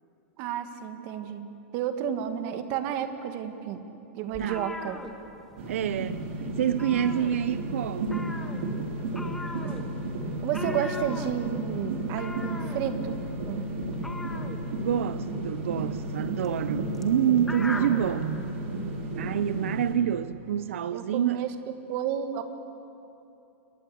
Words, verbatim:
Ah, sim, entendi. Tem outro nome, né? E tá na época de aipim, de mandioca. Tá. É. Vocês conhecem aí como? Você gosta de aipim frito? Gosto, gosto, adoro. Hum, tudo de bom. Ai, é maravilhoso. Com Eu salzinho. comi, acho que foi